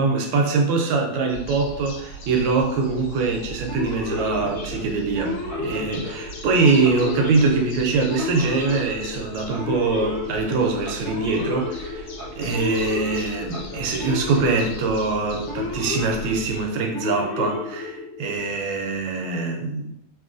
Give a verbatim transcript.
Spazia un po' tra il pop, il rock, comunque c'è sempre di mezzo la psichedelia. E poi ho capito che mi piaceva questo genere e sono andato un po' a ritroso verso l'indietro e, e ho scoperto tantissimi artisti come Frank Zappa. E